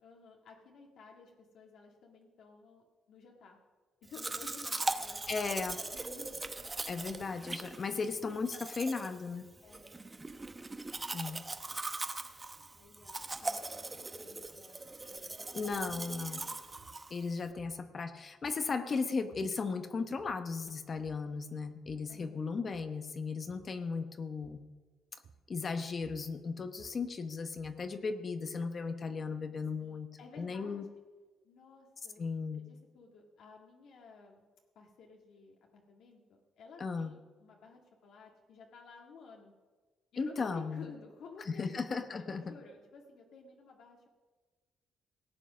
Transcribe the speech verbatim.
Aham. Aqui na Itália, as pessoas elas também estão no no jantar. Então depois do jantar elas É. tomam É verdade, eu já mas eles estão muito descafeinado, né. É. É. Aí a a cafeína também já já entra Não, não. Eles já têm essa prática. Mas você sabe que eles re eles são muito controlados, os italianos, né. Eles Aham. regulam bem, assim, eles não têm muito exageros em em todos os sentidos, assim, até de bebida, você não vê um italiano bebendo muito, É nem verdade. Nossa, você sim. disse tudo. A minha parceira de apartamento, ela Hã. tem uma barra de chocolate que já tá lá há um ano. E eu não tô Então. brincando, como assim? Juro, tipo assim, eu termino uma barra de cho